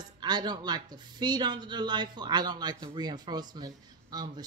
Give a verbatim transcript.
I don't like the feet on the Delightful. I don't like the reinforcement on the